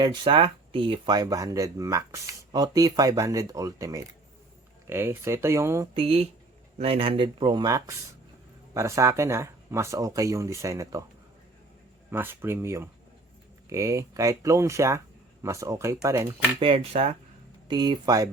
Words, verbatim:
sa T five hundred Max o T five hundred Ultimate. Okay, so ito yung T nine hundred Pro Max. Para sa akin ha, mas okay yung design nito. Mas premium. Okay, kahit clone siya, mas okay pa rin compared sa T five